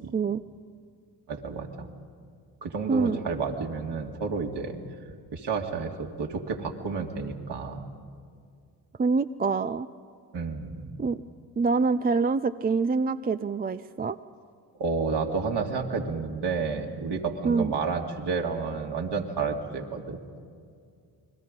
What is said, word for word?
음. 맞아, 맞아. 그 정도로 음. 잘 맞으면은 서로 이제 으쌰으쌰해서 또 좋게 바꾸면 되니까. 그니까. 음. 음. 너는 밸런스 게임 생각해 둔 거 있어? 어, 나도 하나 생각해 뒀는데, 우리가 방금 응. 말한 주제랑은 완전 다른 주제거든?